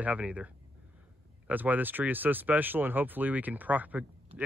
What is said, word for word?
They haven't either. That's why this tree is so special, and hopefully we can propagate